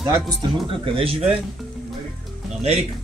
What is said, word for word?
Да, Костенурка къде живее? Америка. Америка.